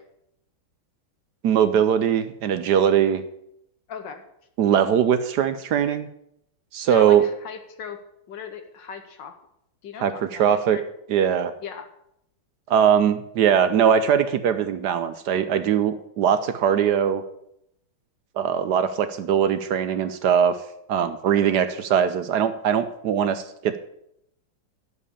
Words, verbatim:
mobility and agility okay. level with strength training. So like hypertroph, what are they? Hypertrophic. Do you know? Hypertrophic. Yeah. Yeah. Um, yeah. No, I try to keep everything balanced. I, I do lots of cardio, uh, a lot of flexibility training and stuff, um, breathing exercises. I don't, I don't want to get